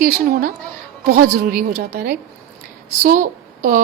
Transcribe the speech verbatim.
Expectation होना बहुत ज़रूरी हो जाता है, राइट। सो